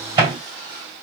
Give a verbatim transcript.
(no speech)